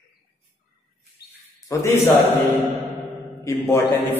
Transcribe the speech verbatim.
So these are the important